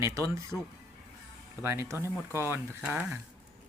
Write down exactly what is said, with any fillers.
ในต้นลูกระบายในต้นให้หมดก่อนนะคะ